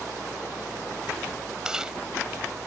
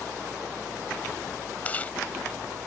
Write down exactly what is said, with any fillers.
(no speech)